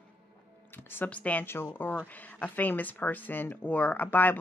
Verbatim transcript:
substantial or a famous person or a Bible